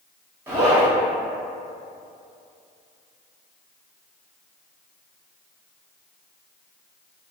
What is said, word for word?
(no speech)